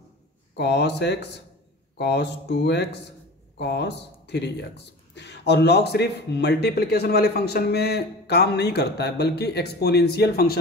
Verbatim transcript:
Cos x, cos two x, cos three x. और log सिर्फ multiplication वाले function में काम नहीं करता है बल्कि एक्सपोनेंशियल फंक्शन